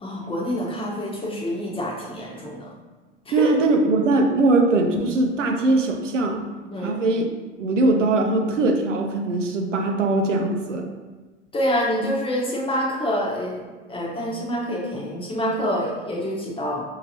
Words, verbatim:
哦，国内的咖啡确实溢价挺严重的。对啊，但是我在墨尔本就是大街小巷，咖嗯，啡五六刀，然后特调可能是八刀这样子。对呀，你就是星巴克，呃，呃，但是星巴克也便宜，星巴克也就几刀。